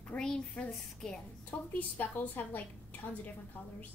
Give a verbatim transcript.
green for the skin. Togepi speckles have like tons of different colors.